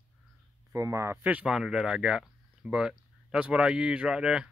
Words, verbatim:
for my fish finder that I got. But that's what I use right there.